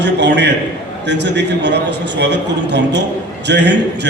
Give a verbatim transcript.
जे पाहुणे आहेत त्यांचं देखील मनापासून स्वागत करून थांबतो. जय हिंद. जय